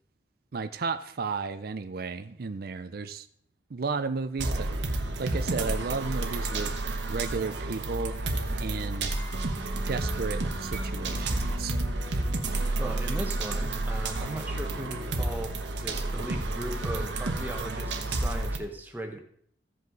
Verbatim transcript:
my top five anyway in there. There's a lot of movies, but like I said, I love movies with regular people in desperate situations. Well, in this one, um, I'm not sure who we call this elite group of archaeologists and scientists regular.